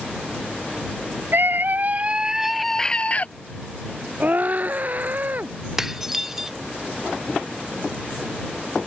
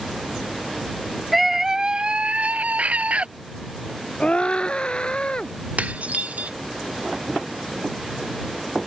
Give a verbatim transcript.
(no speech)